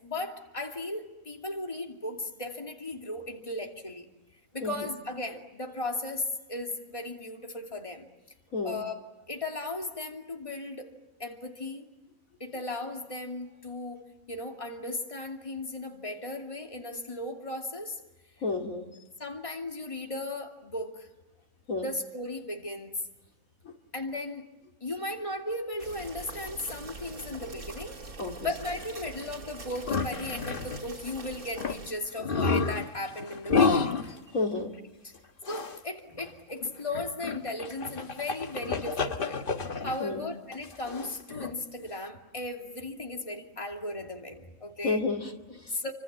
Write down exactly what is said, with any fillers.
But I feel people who read books definitely grow intellectually because, Hmm. again, the process is very beautiful for them. Uh, Hmm. it allows them to build empathy. It allows them to, you know, understand things in a better way, in a slow process. Hmm. Sometimes you read a book, the Hmm. story begins, and then you might not be able to understand some things in the beginning, but by Obviously. the middle of the book or by the end of the book, you will get the gist of why that happened in the beginning. Hmm. Right. So it it explores the intelligence in a very, very different way. However, when it comes to Instagram, everything is very algorithmic. Okay. Hmm. So